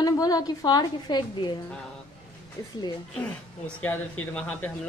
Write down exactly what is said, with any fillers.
मैंने बोला कि फाड़ के फेंक दिए हैं, इसलिए उसके बाद फिर वहाँ पे हम लोग